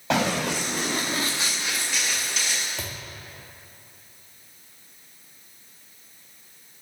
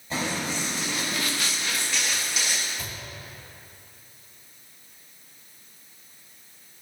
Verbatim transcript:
(no speech)